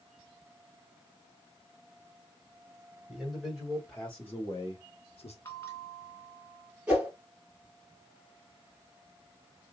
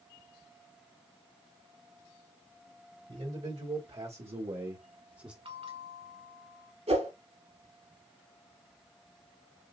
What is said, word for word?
The individual passes away.